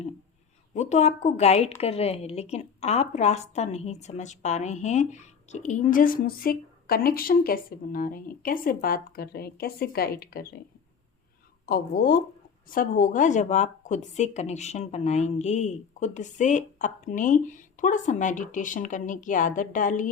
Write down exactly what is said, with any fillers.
हैं, वो तो आपको गाइड कर रहे हैं, लेकिन आप रास्ता नहीं समझ पा रहे हैं कि एंजल्स मुझसे कनेक्शन कैसे बना रहे हैं, कैसे बात कर रहे हैं, कैसे गाइड कर रहे हैं। और वो सब होगा जब आप खुद से कनेक्शन बनाएंगे, खुद से अपने थोड़ा सा मेडिटेशन करने की आदत डालिए।